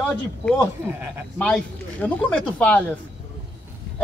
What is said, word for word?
de Porto, mas eu não cometo falhas.